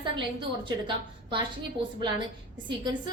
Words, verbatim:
Length കുറച്ചെടുക്കാം, washing possible ആണ്. Sequence